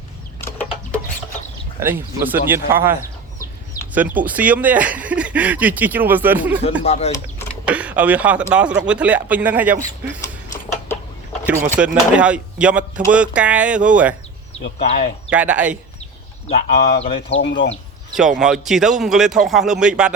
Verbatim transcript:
đây mà sơn nhiên ho ha sơn phụ xiêm đấy chỉ chỉ luôn mà sơn sơn mặt này ở vì ho đó rồi với thề pin năng hay không chỉ luôn mà sơn này thôi giờ mà thưa cay thôi à được cay cay đại đã cái này thong rồi chồng mà chỉ tới một cái thong ho lên mấy bát